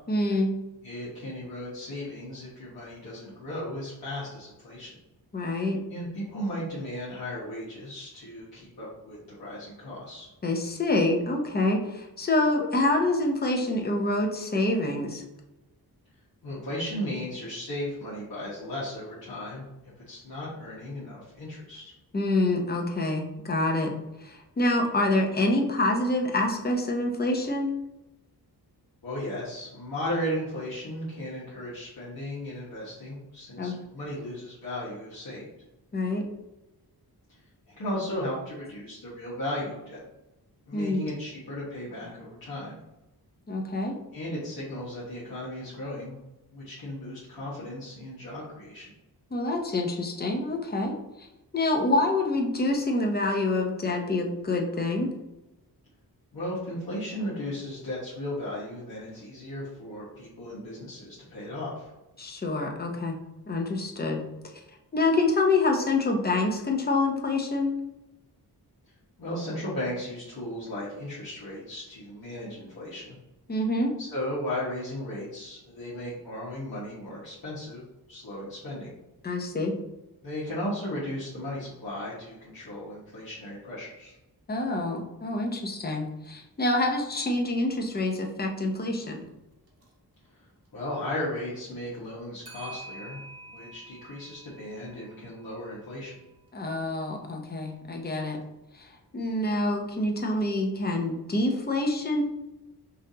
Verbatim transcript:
Mm, It can erode savings if your money doesn't grow as fast as inflation. right. And people might demand higher wages to keep up with the rising costs. I see. Okay. So, how does inflation erode savings? Inflation means your saved money buys less over time if it's not earning enough interest. Mm, okay. Got it. Now, are there any positive aspects of inflation? Well, yes, moderate inflation can encourage spending and investing Oh, since money loses value if saved. right. It can also help to reduce the real value of debt, Mm, making it cheaper to pay back over time. okay. And it signals that the economy is growing, which can boost confidence in job creation. Well, that's interesting. Okay. Now, why would reducing the value of debt be a good thing? Well, if inflation reduces debt's real value, then it's easier for people and businesses to pay it off. Sure. Okay. Understood. Now, can you tell me how central banks control inflation? Well, central banks use tools like interest rates to manage inflation. Mm-hmm. So, by raising rates, they make borrowing money more expensive, slowing spending. I see. They can also reduce the money supply to control inflationary pressures. Oh, oh, interesting. Now, how does changing interest rates affect inflation? Well, higher rates make loans costlier, which decreases demand and can lower inflation. Oh, okay. I get it. Now, can you tell me, can deflation